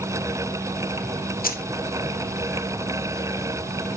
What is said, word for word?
(no speech)